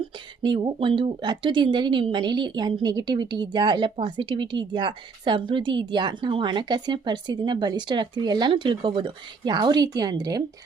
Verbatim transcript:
ನೀವು ಒಂದು ಹತ್ತು ದಿನದಲ್ಲಿ ನಿಮ್ಮ ಮನೇಲಿ ನೆಗೆಟಿವಿಟಿ ಇದೆಯಾ ಇಲ್ಲ ಪಾಸಿಟಿವಿಟಿ ಇದೆಯಾ ಸಮೃದ್ಧಿ ಇದೆಯಾ ನಾವು ಹಣಕಾಸಿನ ಪರಿಸ್ಥಿತಿಯಿಂದ ಬಲಿಷ್ಠರಾಗ್ತೀವಿ ಎಲ್ಲನೂ ತಿಳ್ಕೊಬೋದು. ಯಾವ ರೀತಿ ಅಂದರೆ